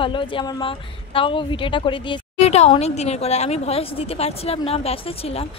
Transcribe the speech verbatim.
ভালো যে আমার মা তাও ভিডিওটা করে দিয়েছে। ভিডিওটা অনেক দিনের করা, আমি ভয়েস দিতে পারছিলাম না, ব্যস্ত ছিলাম।